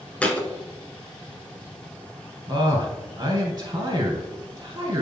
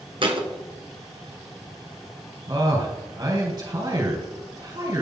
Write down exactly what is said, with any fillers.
Ugh, I am tired. Tired.